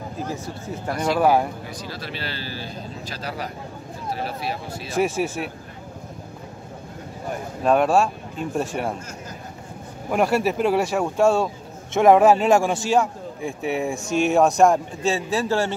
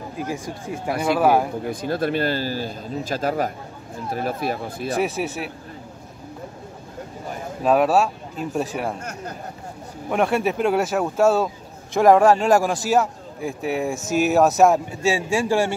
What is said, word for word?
Y que subsistan, es verdad. Que, ¿eh? Porque si no terminan en, en un chatarral, entre los fierros y sí, sí, sí. La verdad, impresionante. Bueno, gente, espero que les haya gustado. Yo la verdad no la conocía. Este, sí, o sea, de, dentro de mi